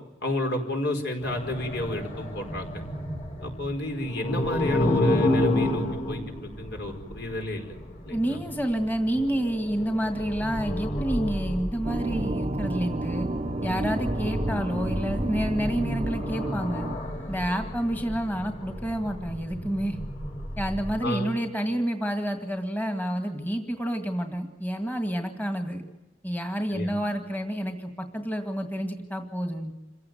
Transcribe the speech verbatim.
அவங்களோட பொண்ணும் சேர்ந்து அந்த வீடியோவ எடுத்தும் போடுறாங்க. அப்போ வந்து இது என்ன மாதிரியான ஒரு நிலைமைய நோக்கி போய்க்கிட்டு இருக்குங்கிற ஒரு புரிதலே இல்ல. இல்லைங்களா? நீங்க சொல்லுங்க. நீங்க இந்த மாதிரிலாம் எப்படி நீங்க இந்த மாதிரி இருக்கிறதுலேருந்து யாராவது கேட்டாலோ, இல்ல நெ நெறைய நேரங்கள்ல கேட்பாங்க. இந்த ஆப் பர்மிஷன்லாம் நான்லாம் குடுக்கவே மாட்டேன் எதுக்குமே. அந்த மாதிரி ஆ. என்னுடைய தனியுரிமைய பாதுகாத்துக்கிறதுல நான் வந்து டிபி கூட வைக்க மாட்டேன். ஏன்னா அது எனக்கானது. யாரு சரியா என்னவா இருக்கிறேன்னு எனக்கு பக்கத்துல இருக்கவங்க தெரிஞ்சுக்கிட்டா போதும்.